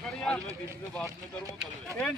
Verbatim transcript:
आज मैं किसी से बात नहीं करूँगा कल।